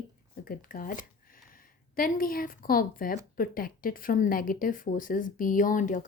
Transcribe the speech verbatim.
a good card. Then we have Cobweb, protected from negative forces beyond your